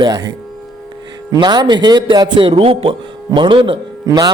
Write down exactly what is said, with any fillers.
आहे. नाम हे त्याचे रूप म्हणून नाम